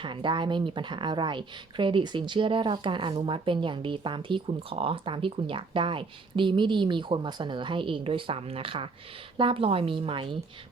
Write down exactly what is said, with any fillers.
หารได้ไม่มีปัญหาอะไรเครดิตสินเชื่อได้รับการอนุมัติเป็นอย่างดีตามที่คุณขอตามที่คุณอยากได้ดีไม่ดีมีคนมาเสนอให้เองด้วยซ้ำนะคะลาภลอยมีไหม